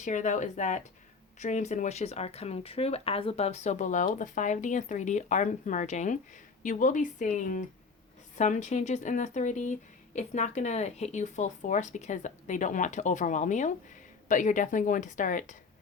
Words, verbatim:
Here though is that dreams and wishes are coming true, as above so below. The five D and three D are merging. You will be seeing some changes in the three D. It's not going to hit you full force because they don't want to overwhelm you, but you're definitely going to start